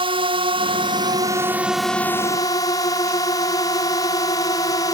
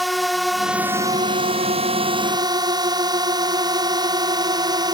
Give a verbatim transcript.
(no speech)